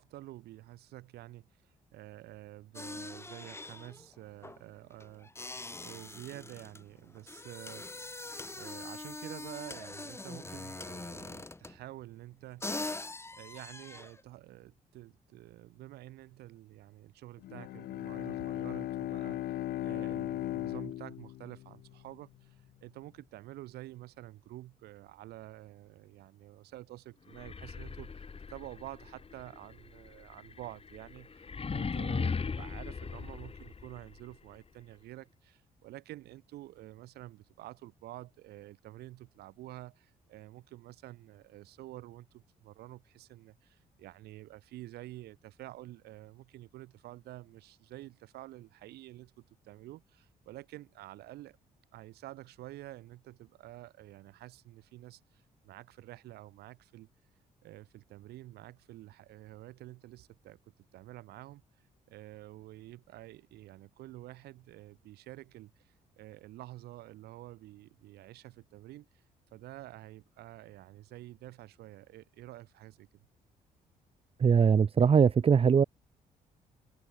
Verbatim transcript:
يفضل وبيحسسك يعني آه، آه، ب- زي حماس آه، آه، آه، زيادة يعني. بس آه، آه، عشان كده بقى يعني انت ممكن تحاول ان انت آه، يعني آه، ته- آه، ت- ت- بما ان انت ال- يعني الشغل بتاعك المواعيد اتغيرت وبقى آه، النظام بتاعك مختلف عن صحابك، انت ممكن تعمله زي مثلا جروب آه، على آه، يعني وسائل التواصل الاجتماعي، بحيث ان انتوا تتابعوا بعض حتى عن آه، عن بعد يعني. انت آه، تبقى عارف ان هم ممكن يكونوا هينزلوا في مواعيد تانية غيرك، ولكن انتوا آه، مثلا بتبعتوا لبعض آه، التمارين اللي انتوا بتلعبوها، آه، ممكن مثلا آه، صور وانتوا بتتمرنوا، بحيث ان يعني يبقى في زي تفاعل. آه، ممكن يكون التفاعل ده مش زي التفاعل الحقيقي اللي انتوا كنتوا بتعملوه، ولكن على الأقل هيساعدك شوية إن أنت تبقى يعني حاسس إن في ناس معاك في الرحلة، أو معاك في ال آآ في التمرين، معاك في الح الهوايات اللي أنت لسه بت كنت بتعملها معاهم. آآ ويبقى يعني كل واحد آآ بيشارك ال آآ اللحظة اللي هو بي بيعيشها في التمرين، فده هيبقى يعني زي دافع شوية. إيه إيه رأيك في حاجة زي كده؟ هي يعني بصراحة هي فكرة حلوة.